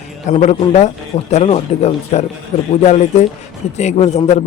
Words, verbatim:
కనబడకుండా ఒక తెరను అడ్డుగా ఉంచారు. ఇక్కడ పూజారులు అయితే ప్రత్యేకమైన సందర్భం